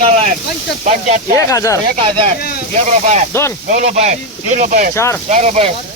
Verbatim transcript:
पंच्याहत्तर एक हजार एक हजार एक रुपये दोन दोन रुपये तीन रुपये चार चार रुपये